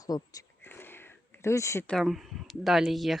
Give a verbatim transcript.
хлопчик. Коротше, там далі є